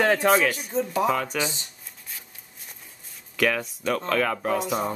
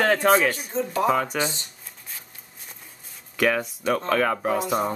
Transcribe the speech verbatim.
that target. Such a good box. Guess. Nope, oh, I got Brawl Stars.